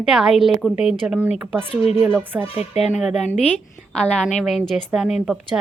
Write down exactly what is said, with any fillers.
అంటే ఆయిల్ లేకుండా వేయించడం నీకు ఫస్ట్ వీడియోలో ఒకసారి పెట్టాను కదండి, అలానే వేయించేస్తాను నేను పప్పుచారు.